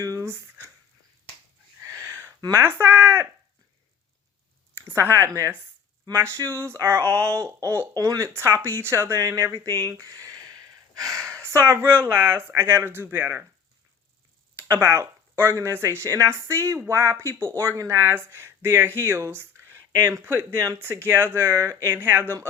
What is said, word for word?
My side, it's a hot mess. My shoes are all on the top of each other and everything. So I realized I got to do better about organization. And I see why people organize their heels and put them together and have them